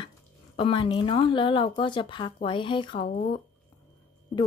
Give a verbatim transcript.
ประมาณนี้เนาะแล้วเราก็จะพักไว้ให้เขาดู